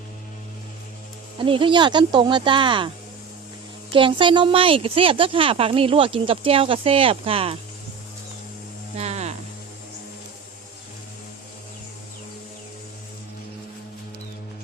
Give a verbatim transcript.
อันนี้คือยอดกันตรงนะจ้าแกงไส้น้ำไม้กระแซบด้วยค่ะผักนี่ลวกกินกับแจ่วกระแซบค่ะจ้า